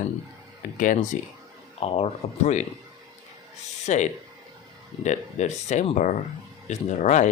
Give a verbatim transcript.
a Genji or a Brin said that December is the right